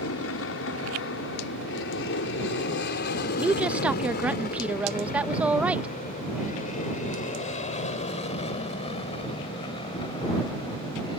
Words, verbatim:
You just stop your grunting, Peter Rebels. That was all right.